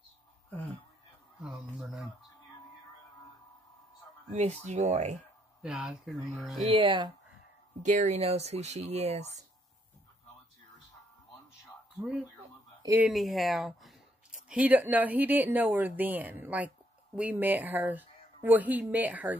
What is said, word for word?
I don't remember her name. Miss Joy. Yeah, I can remember her name. Yeah. Gary knows who she is. Really? Anyhow, he don't know. He didn't know her then. Like we met her. Well, he met her